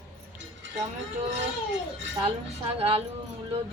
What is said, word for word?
tomato, পালং শাক, আলু, মূলো